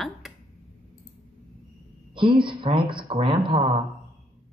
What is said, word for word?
He's Frank's grandpa.